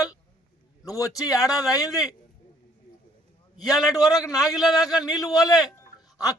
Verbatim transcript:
నువ్వు వచ్చి ఏడాది అయింది, ఇవాళటి వరకు నాగిల దాకా నీళ్లు పోలే. ఆ